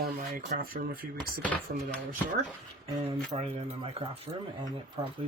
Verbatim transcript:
my craft room a few weeks ago from the dollar store and brought it into my craft room, and it promptly